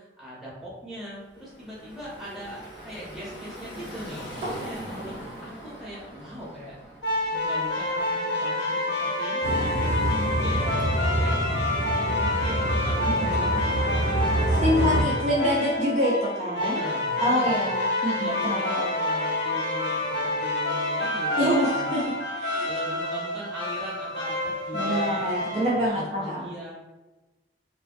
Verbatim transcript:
ada popnya, terus tiba-tiba ada kayak jazz-jazz-nya gitu nih. Dan menurut aku kayak, wow, kayak mengagumkan musik-musik seperti ini kayak bikin juga ya, kayak mungkin otak kita Simfonik dan gadget juga itu kan? bener, Oh ya. Mhm, yang mungkin keren. kalau di seperti Ya, lebih lebih menggabungkan aliran antara pop juga benar, benar banget, sama paham. iya